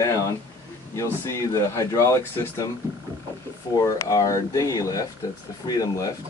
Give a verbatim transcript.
Down, you'll see the hydraulic system for our dinghy lift. That's the Freedom lift.